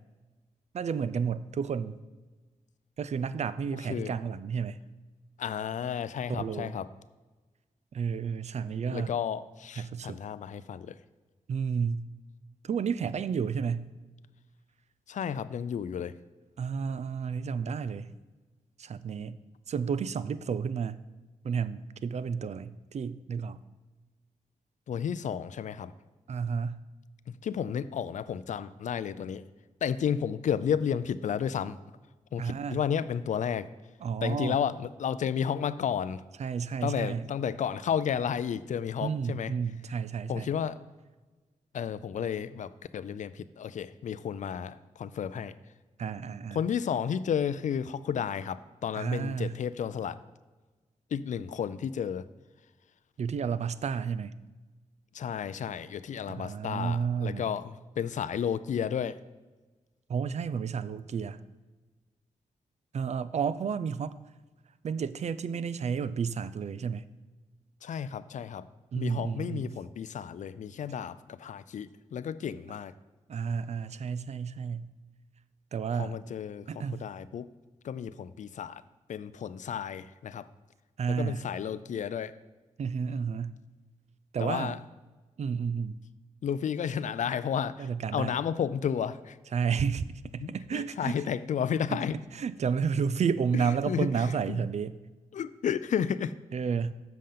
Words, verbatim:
น่าจะเหมือนกันหมดทุกคนก็คือนักดาบไม่มีแผลคือที่กลางหลังใช่ไหมอ่าใช่คโซโลรับใช่ครับเออเออฉากนี้ก็แล้วก็แผลสุดหันหน้ามาให้ฟันเลยๆอืมทุกวันนี้แผลก็ยังอยู่ใช่ไหมใช่ครับยังอยู่อยู่เลยอ่าอ่าอันนี้จำได้เลยฉากนี้ส่วนตัวที่สองที่โผล่ขึ้นมาคุณแฮมคิดว่าเป็นตัวอะไรที่นึกออกตัวที่สองใช่ไหมครับอ่าฮะที่ผมนึกออกนะผมจำได้เลยตัวนี้แต่จริงๆผมเกือบเรียบเรียงผิดไปแล้วด้วยซ้ำผมอ่คิดว่าเนี้ายเป็นตัวแรกอ๋อแต่จริงๆแล้วอ่ะเราเจอมีฮอคมาก่อนใช่ใช่ตั้งแต่ใช่ตั้งแต่ก่อนเข้าแกนไลน์อีกเจอมีฮอืมอคใช่ไหมอืมใช่ใช่ใช่ ผมคิดว่าเออผมก็เลยแบบเกือบเรียบเรียงผิดโอเคมีคุณมาคอนเฟิร์มให้อ่าอ่าอ่าคนที่สองที่เจอคือคอกคูไดครับตอนอ่นั้นเป็นเจ็ดเทพาโจรสลัดอีกหนึ่งคนที่เจอ อยู่ที่อลาบัสตาใช่ไหมใช่ใช่อยู่ที่ออ่ลาบัสตาาแล้วก็เป็นสายโลเกียด้วยโอ้ใช่ผลวิชาโลเกียเออเอออ๋อเพราะว่ามีฮอกเป็นเจ็ดเทพที่ไม่ได้ใช้บทปีศาจเลยใช่ไหมใช่ครับใช่ครับอืมีฮองไม่มอืมอืมมีผลปีศาจเลยมีแค่ดาบกับฮาคิแล้วก็เก่งมากอ่าอ่าใช่ใช่ใช่แต่ว่า พอมาเจอคอ โคไดปุ๊บก็มีผลปีศาจเป็นผลทรายนะครับอ่แล้วก็เป็นสายาโลเกียด้วยอือฮึอือฮึแต่ว่าแต่ว่าอืมอืมอืมลูฟี่ก็ชนะได้เพราะว่าก็จัดการได้เอาน้ำมาพรมตัว ใช่ ทรายแตกตัวไม่ได้ จำได้ลูฟี่อมน้ำแล้วก็พ่นน้ำใส่ตอนนี้ เออ